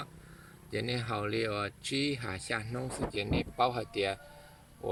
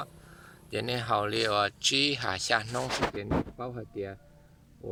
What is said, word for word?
જેને હાવલી ચી હાશા નોંગ જેને પાવ હત્યા